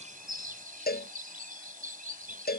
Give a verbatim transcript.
(no speech)